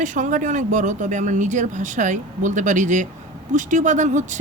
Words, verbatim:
সংজ্ঞাটি অনেক বড়, তবে আমরা নিজের ভাষায় বলতে পারি যে পুষ্টি উপাদান হচ্ছে